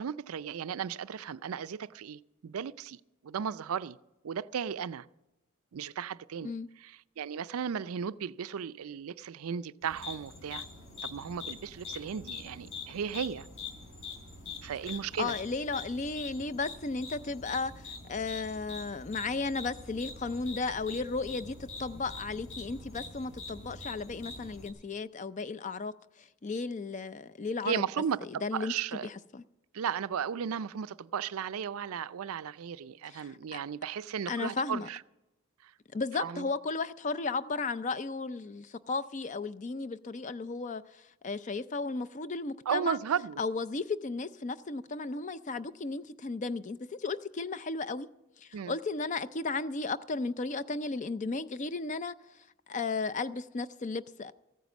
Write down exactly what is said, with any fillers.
طالما بتريّ يعني أنا مش قادرة أفهم أنا أذيتك في إيه؟ ده لبسي وده مظهري وده بتاعي أنا، مش بتاع حد تاني. إمم. يعني مثلًا لمّا الهنود بيلبسوا ال اللبس الهندي بتاعهم وبتاع، طب ما هم بيلبسوا اللبس الهندي يعني هي، هي. فإيه المشكلة؟ آه، ليه ل ليه ليه بس إن أنت تبقى آآ معايا أنا بس، ليه القانون ده أو ليه الرؤية دي تتطبّق عليكِ أنتِ بس وما تتطبّقش على باقي مثلًا الجنسيات أو باقي الأعراق، ليه ال ليه هي العرب المفروض ما بس، ده اللي أنتِ تطبّقش بتبقي حاسّاه؟ لأ، أنا باقول إنها المفروض ما تطبّقش لا عليّا ولا ولا على غيري، أنا م يعني باحس إن كل أنا واحد فاهمة. حُر. بالضبط، فاهمة؟ هو كل واحد حُر يعبّر عن رأيه الثقافي أو الديني بالطريقة اللي هو آآ شايفها، والمفروض أو المجتمع مظهره. أو وظيفة الناس في نفس المجتمع إن هم يساعدوكِ إن أنتِ تندمجي، بس أنتِ قُلتِ كلمة حلوة أوي، إمم. قُلتِ إن أنا أكيد عندي أكتر من طريقة تانية للإندماج غير إن أنا آآ ألبس نفس اللبس.